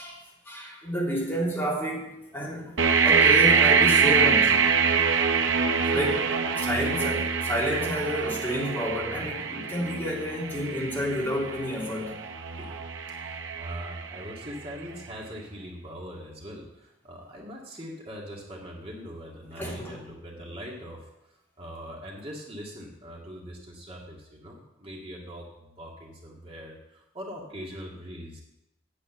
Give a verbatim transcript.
The distance traffic and a train might be so much. Like silence, silence has a strange power and it, it can regain gym inside without any effort. Uh, I would say silence has a healing power as well. Uh, I might sit uh, just by my window at the night and look at the light off uh, and just listen uh, to the distant traffic, you know, maybe a dog barking somewhere or occasional breeze.